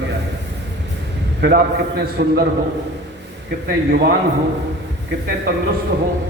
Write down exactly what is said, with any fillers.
फिर आप कितने सुंदर हो, कितने युवान हो, कितने तंदुरुस्त हो,